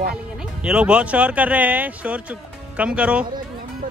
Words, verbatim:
ये लोग बहुत शोर कर रहे हैं, शोर चुप कम करो।